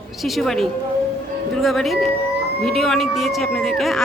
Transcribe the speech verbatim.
Shishubari দুর্গাবাড়ির video অনেক দিয়েছি আপনাদেরকে।